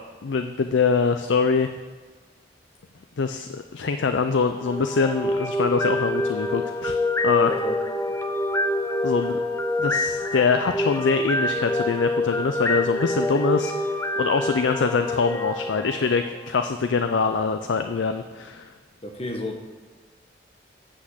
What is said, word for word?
mit, mit der Story, das fängt halt an so, so ein bisschen, also ich meine, du hast ja auch Naruto geguckt, aber so, das, der hat schon sehr Ähnlichkeit zu dem der Protagonist, weil der so ein bisschen dumm ist und auch so die ganze Zeit seinen Traum rausschreit. Ich will der krasseste General aller Zeiten werden. Okay, so